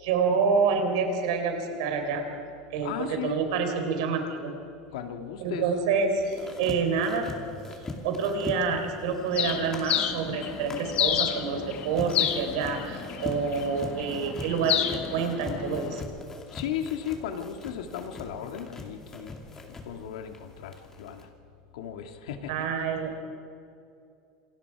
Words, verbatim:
Yo algún día quisiera ir a visitar allá, eh, Ah, porque todo sí, me parece muy llamativo. cuando gustes. Entonces, eh, nada, otro día espero poder hablar más sobre diferentes cosas como los deportes de allá o eh, qué lugares se encuentran y todo eso. Sí, sí, sí, cuando gustes estamos a la orden. Ahí, aquí nos podemos volver a encontrar, Joana. ¿Cómo ves? Bye.